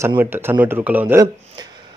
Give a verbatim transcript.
convert கன்வெர்ட்டருக்குள்ளே வந்து